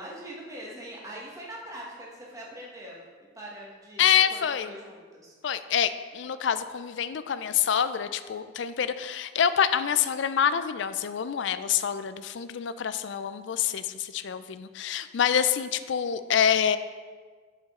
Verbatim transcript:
Imagino mesmo, hein? Aí foi na prática que você foi aprendendo e parando de de É, pôr as foi. coisas juntas. Foi. É, no caso, convivendo com a minha sogra, tipo, o tempero. Eu, pa- a minha sogra é maravilhosa, eu amo ela, sogra, do fundo do meu coração, eu amo você, se você estiver ouvindo. Mas assim, tipo, é.